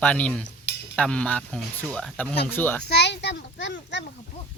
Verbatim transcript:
ปลานิลตำหมากหงสั่วตำหงสั่วใส่ตำตำตำข้าวปุ้น